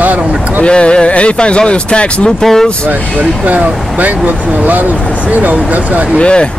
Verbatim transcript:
On the company. Yeah, yeah, and he finds all those tax loopholes. Right, but he found bankruptcy in a lot of those casinos. That's how he. Yeah.